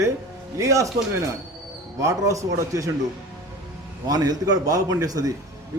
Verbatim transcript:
ఏ hospital అయినా water house కూడా వచ్చేసిండు, వాని హెల్త్ కార్డు బాగా పనిచేస్తుంది.